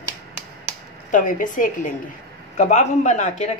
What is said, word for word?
तवे पे सेक लेंगे। कबाब हम बना के रख